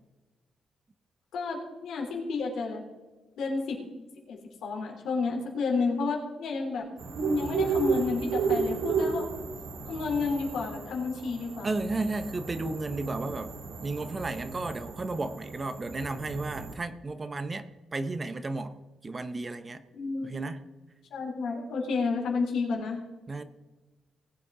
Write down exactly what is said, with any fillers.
ก็เนี่ยสิ้นปีอาจจะเดือนสิบสิบเอ็ดสิบสองอ่ะช่วงเนี้ยสักเดือนหนึ่งเพราะว่าเนี่ยยังแบบยังไม่ได้คำนวณเงินที่จะไปเลยพูดแล้วก็คำนวณเงินดีกว่าแบบทำบัญชีดีกว่าเออใช่ใช่คือไปดูเงินดีกว่าว่าแบบมีงบเท่าไหร่งั้นก็เดี๋ยวค่อยมาบอกใหม่อีกรอบเดี๋ยวแนะนำให้ว่าถ้างบประมาณเนี้ยไปที่ไหนมันจะเหมาะกี่วันดีอะไรเงี้ยอืโอเคมนะใช่ใช่โอเคไปทำบัญชีก่อนนะได้